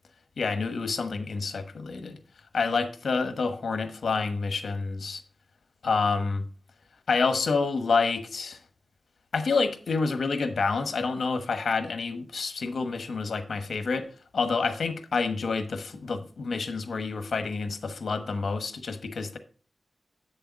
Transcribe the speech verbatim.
Yeah, I knew it was something insect related. I liked the the hornet flying missions. Um, I also liked. I feel like there was a really good balance. I don't know if I had any single mission was like my favorite, although I think I enjoyed the f- the missions where you were fighting against the flood the most, just because